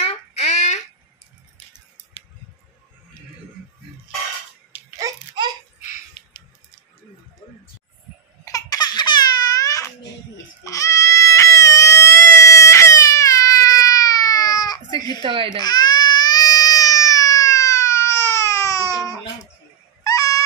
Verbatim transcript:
गीत गाई